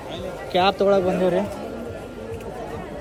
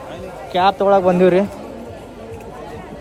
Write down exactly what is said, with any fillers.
Cab ತೊಗೊಳಕ್ಕೆ ಬಂದೀವಿ ರೀ.